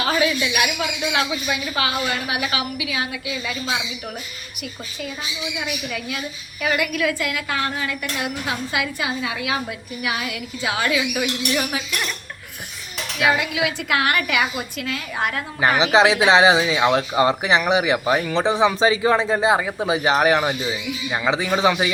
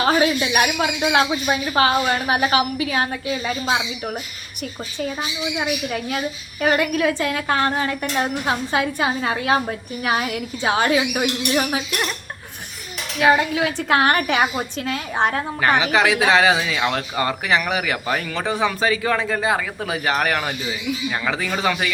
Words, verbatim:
അവിടെ ഉണ്ട് എല്ലാവരും പറഞ്ഞിട്ടുള്ളൂ ആ കൊച്ചു ഭയങ്കര പാവമാണ്, നല്ല കമ്പനിയാന്നൊക്കെ എല്ലാവരും പറഞ്ഞിട്ടുള്ളൂ. പക്ഷെ ഈ കൊച്ചു ഏതാണെന്ന് പോലും അറിയത്തില്ല. ഇനി അത് എവിടെയെങ്കിലും വെച്ച് അതിനെ കാണുകയാണെങ്കിൽ തന്നെ അതൊന്ന് സംസാരിച്ചാൽ അതിനറിയാൻ പറ്റും ഞാൻ എനിക്ക് ജാടയുണ്ടോ ഇല്ലയോ എന്നൊക്കെ. എവിടെങ്കിലും വെച്ച് കാണട്ടെ ആ കൊച്ചിനെ. ആരാ ഞങ്ങൾക്ക് അറിയത്തില്ല ആരാന്ന്, അവർക്ക് ഞങ്ങളറിയാം. അപ്പൊ ഇങ്ങോട്ട് സംസാരിക്കുവാണെങ്കിൽ അല്ലേ അറിയത്തുള്ളൂ ജാടയാണോ അല്ലേ. ഞങ്ങളുടെ ഇങ്ങോട്ട് സംസാരിക്കാൻ